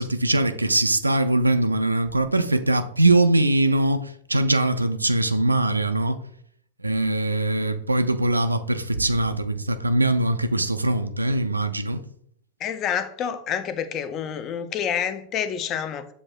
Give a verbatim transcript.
artificiale che si sta evolvendo ma non è ancora perfetta, ha più o meno, c'ha già la traduzione sommaria, no? Eh, poi dopo la va perfezionata, quindi sta cambiando anche questo fronte, eh, immagino. Esatto, anche perché un, un cliente, diciamo,